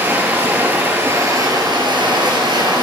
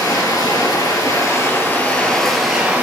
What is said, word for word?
(no speech)